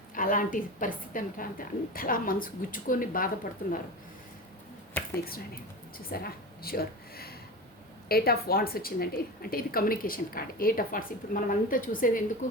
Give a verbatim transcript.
అలాంటి పరిస్థితి అంతా అంటే అంతలా మనసు గుచ్చుకొని బాధపడుతున్నారు. నెక్స్ట్ రాని చూసారా, ష్యూర్ ఎయిట్ ఆఫ్ వాండ్స్ వచ్చిందండి. అంటే ఇది communication card. Eight of wands ఇప్పుడు మనం అంతా చూసేది ఎందుకు,